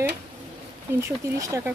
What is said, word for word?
তিনশো তিরিশ টাকা